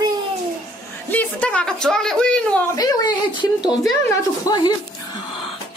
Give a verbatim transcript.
你是等那个装的，喂，喏，没喂，还挺多，别那就可以。